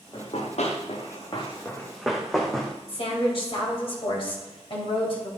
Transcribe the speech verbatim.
Sandridge saddled his horse and rode to the